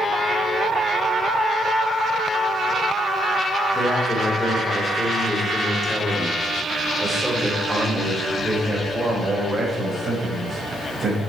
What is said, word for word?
Thereafter, I bring my thirty-eight immortality, a subject harmless, they have far more rational sentiments than